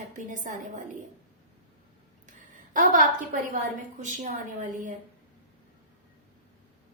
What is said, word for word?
Happiness आने वाली है। अब आपके परिवार में खुशियां आने वाली है।